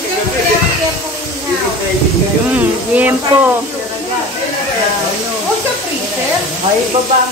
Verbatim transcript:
Hmm, tiempo. Ay, baba.